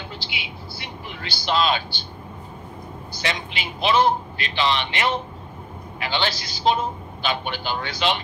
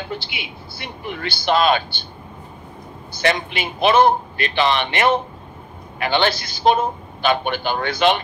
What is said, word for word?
approach কি simple research, sampling করো, data নেও, অ্যানালাইসিস করো, তারপরে তার রেজাল্ট